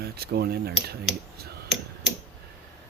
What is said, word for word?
It's going in there tight.